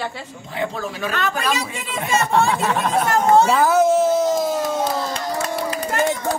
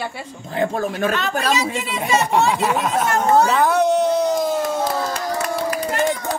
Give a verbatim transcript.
Queso. Vaya, por lo menos recuperamos ah, pues ya eso. Tiene sabor, tiene sabor. ¡Bravo!